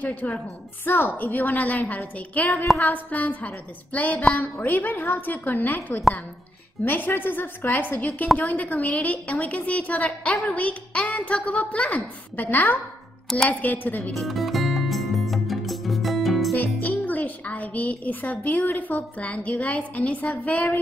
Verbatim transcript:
to our home. So if you want to learn how to take care of your houseplants, how to display them, or even how to connect with them, make sure to subscribe so you can join the community and we can see each other every week and talk about plants. But now, let's get to the video. The English ivy is a beautiful plant, you guys, and it's a very